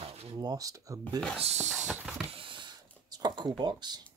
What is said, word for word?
Lost Abyss. It's quite a cool box.